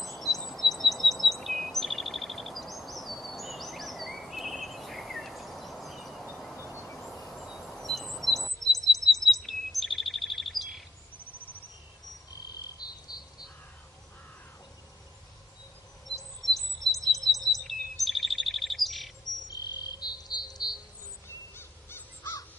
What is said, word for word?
(no speech)